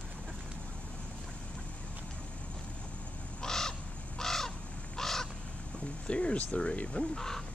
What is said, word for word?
There's the raven.